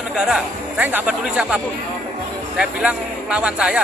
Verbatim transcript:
negara, saya nggak peduli siapapun. Saya bilang lawan saya,